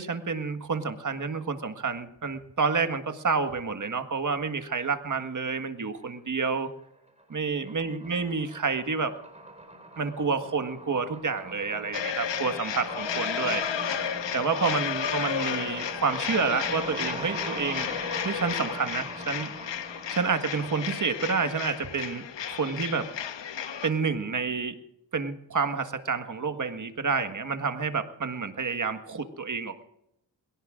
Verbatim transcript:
ฉันเป็นคนสำคัญฉันเป็นคนสำคัญมันตอนแรกมันก็เศร้าไปหมดเลยเนาะเพราะว่าไม่มีใครรักมันเลยมันอยู่คนเดียวไม่ไม่ไม่มีใครที่แบบมันกลัวคนกลัวทุกอย่างเลยอะไรอย่างเงี้ยครับกลัวสัมผัสของคนด้วยแต่ว่าพอมันพอมันมีความเชื่อแล้วว่าตัวเองเฮ้ยตัวเองเฮ้ยฉันสำคัญนะฉันฉันอาจจะเป็นคนพิเศษก็ได้ฉันอาจจะเป็นคนที่แบบเป็นหนึ่งในเป็นความมหัศจรรย์ของโลกใบนี้ก็ได้อย่างเงี้ยมันทำให้แบบมันเหมือนพยายามขุดตัวเองออก